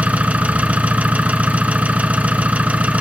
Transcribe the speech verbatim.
(no speech)